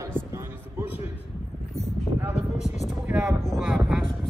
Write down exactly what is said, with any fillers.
known as the bushes. Now the bushes took out all our pasture.